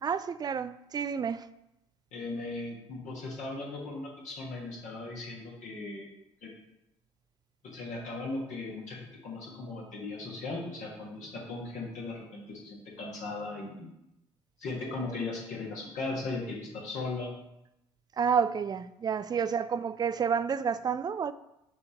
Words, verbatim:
Ah, sí, claro. Sí, dime. Eh, me, pues estaba hablando con una persona y me estaba diciendo que, que, pues, se le acaba lo que mucha gente conoce como batería social, o sea, cuando está con gente de repente se siente cansada y siente como que ya se quiere ir a su casa, ya quiere estar sola. Ah, ok, ya. Ya, sí, o sea, como que se van desgastando o algo.